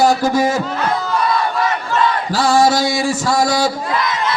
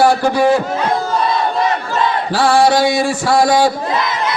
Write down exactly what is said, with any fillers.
নারায়ে রিসালাত।